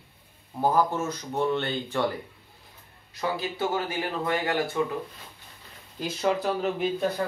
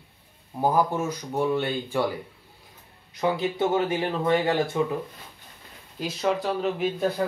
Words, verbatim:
মহাপুরুষ বললেই চলে। সংক্ষিপ্ত করে দিলেন, হয়ে গেল ছোট। ঈশ্বরচন্দ্র বিদ্যাসাগর